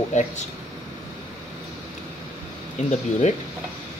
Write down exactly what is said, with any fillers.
O H in the burette.